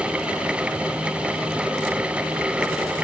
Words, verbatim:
(no speech)